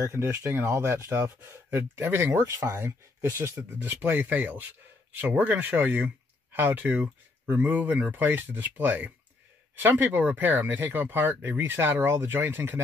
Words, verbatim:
air conditioning and all that stuff. It, everything works fine. It's just that the display fails. So we're going to show you how to remove and replace the display. Some people repair them. They take them apart, they resolder all the joints and connectors.